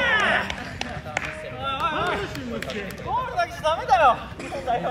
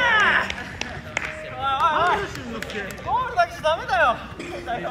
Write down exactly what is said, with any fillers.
ゴールだけじゃダメだよ。